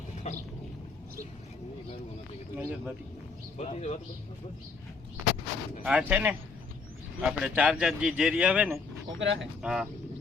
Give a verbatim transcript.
આ છે ને આપણે ચાર જાત જે ઝેરી આવે ને કોકરા હે હા